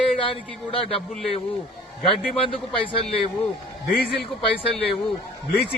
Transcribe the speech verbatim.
చేయడానికి కూడా డబ్బులు లేవు, గడ్డి మందుకు పైసలు లేవు, డీజిల్ కు పైసలు లేవు, బ్లీచింగ్